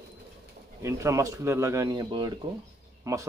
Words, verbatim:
intramuscular लगानी है bird को, मसल